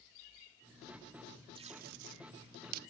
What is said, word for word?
(no speech)